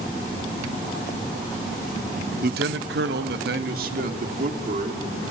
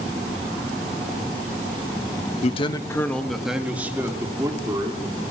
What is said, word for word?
Lieutenant Colonel Nathaniel Smith of Woodbury